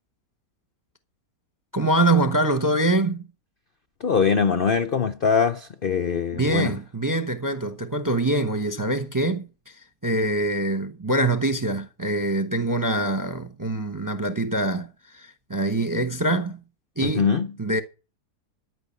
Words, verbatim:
¿Cómo andas, Juan Carlos? ¿Todo bien? Todo bien, Emanuel, ¿cómo estás? Eh, bueno, Bien, bien, te cuento, te cuento bien. Oye, ¿sabes qué? Eh, buenas noticias. Eh, tengo una, un- una platita ahí extra y ujú.